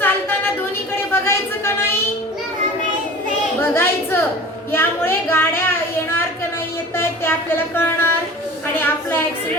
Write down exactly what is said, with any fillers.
चालताना दोन्हीकडे बघायचं का नाही? बघायचं. यामुळे गाड्या येणार का नाही येत आहे ते आपल्याला कळणार आणि आपला ऍक्सिडेंट